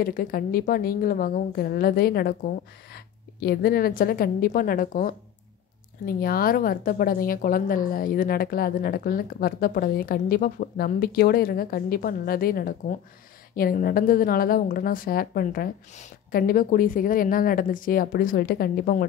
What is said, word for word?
இருக்குது. கண்டிப்பாக நீங்களும் வாங்க, உங்களுக்கு நல்லதே நடக்கும். எது நினச்சாலும் கண்டிப்பாக நடக்கும். நீங்கள் யாரும் வருத்தப்படாதீங்க, குழந்தை இல்லை, இது நடக்கலை அது நடக்கலைன்னு வருத்தப்படாதீங்க. கண்டிப்பாக நம்பிக்கையோடு இருங்க, கண்டிப்பாக நல்லதே நடக்கும். எனக்கு நடந்ததுனால தான் உங்களை நான் ஷேர் பண்ணுறேன். கண்டிப்பாக கூடிய சீக்கிரம் என்ன நடந்துச்சு அப்படின்னு சொல்லிட்டு கண்டிப்பாக உங்களை